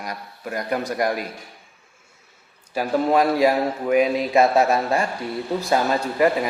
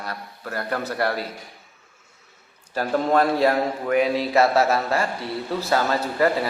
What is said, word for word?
sangat beragam sekali. Dan temuan yang Bu Eni katakan tadi itu sama juga dengan